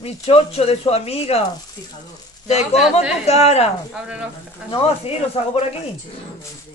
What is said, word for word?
Mi chocho de su amiga. Te como tu cara. No, así, lo saco por aquí.